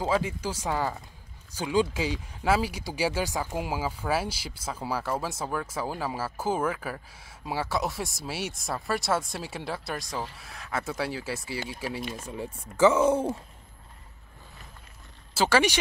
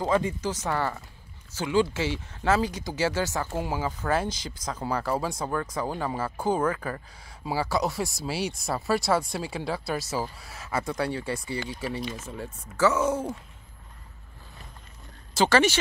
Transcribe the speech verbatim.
tuwa dito sa sulod kay nami gi together sa akong mga friendship sa akong mga kauban sa work sa una, mga co-worker, mga ka-office mates sa Fairchild Semiconductor. So ato tanyo guys kayo gikan ninyo. So let's go. So kani